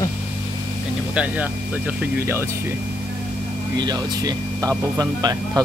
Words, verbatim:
给你们看一下，这就是鱼疗区，鱼疗区大部分摆它。